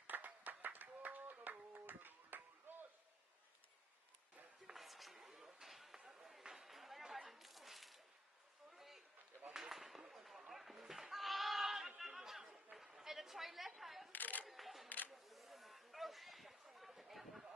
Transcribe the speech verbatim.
Er der toilet her?